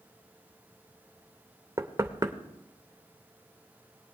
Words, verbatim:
(no speech)